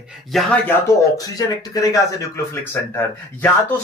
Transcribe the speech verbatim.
यहां या तो ऑक्सीजन एक्ट करेगा एज ए न्यूक्लियोफिलिक सेंटर, या तो